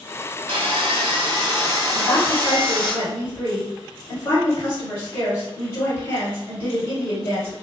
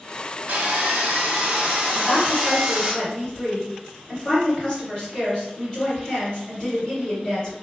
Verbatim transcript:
That precisely is what we three, and finding customers scarce, we joined hands and did an Indian dance